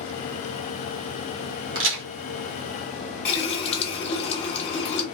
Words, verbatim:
(no speech)